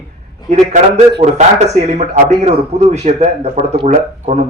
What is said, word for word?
இதை கடந்து ஒரு ஃபேண்டசி எலிமெண்ட் அப்படிங்கிற ஒரு புது விஷயத்த இந்த படத்துக்குள்ள கொண்டு